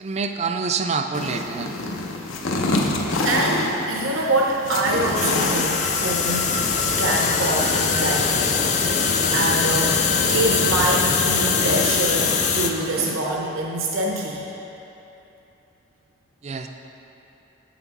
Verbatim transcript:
Make conversation awkward later. And you know what I also platform and it might be pressure to respond instantly. Yes,